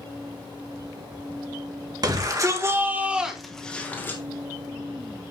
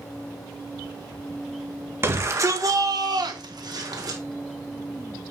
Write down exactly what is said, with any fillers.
Come on!